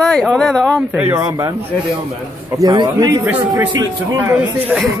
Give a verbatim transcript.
Hey, oh, they're the arm things. They're your armbands. They're the armbands. Yeah, we, we, we, we, we,